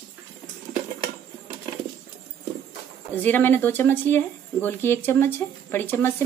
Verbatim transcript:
जीरा मैंने दो चम्मच लिया है, गोल की एक चम्मच है, बड़ी चम्मच से